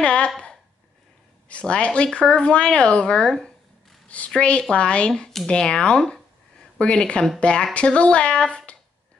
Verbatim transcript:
up, slightly curved line over, straight line, down. We're going to come back to the left,